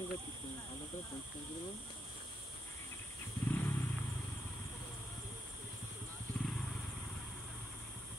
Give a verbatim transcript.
ভালো করে পরিষ্কার করে দেবো।